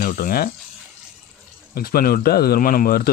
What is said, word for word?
விட்டுருங்க. மிக்ஸ் பண்ணி விட்டு அதுக்கப்புறமா நம்ம வறுத்து